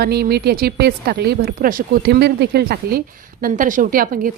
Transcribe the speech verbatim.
आणि मीठ याची पेस्ट टाकली, भरपूर अशी कोथिंबीर देखील टाकली. नंतर शेवटी आपण घेतली